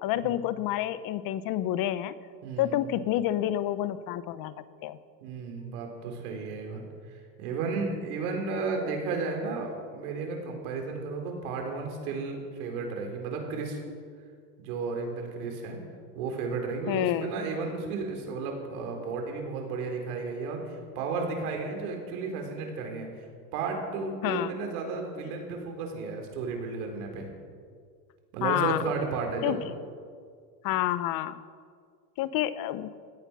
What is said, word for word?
अगर तुमको तुम्हारे इंटेंशन बुरे हैं तो तुम हम्म। कितनी जल्दी लोगों को नुकसान पहुंचा सकते हो। हम्म, बात तो सही है। इवन इवन इवन देखा जाए ना, मेरी अगर कंपैरिजन करूँ तो पार्ट वन स्टिल फेवरेट रहेगी, मतलब क्रिस, जो ओरिजिनल क्रिस है वो फेवरेट रहेगी। उसमें ना हम्म। इवन उसकी इस- मतलब बॉडी भी बहुत बढ़िया दिखाई गई है, और पावर दिखाए गए हैं जो एक्चुअली फैसिनेट करेंगे। पार्ट टू टू में हाँ। ना ज्यादा विलन पे फोकस किया है, स्टोरी बिल्ड करने पे, मतलब जैसे वो हाँ थर्ड पार्ट है जो। क्योंकि हाँ हाँ क्योंकि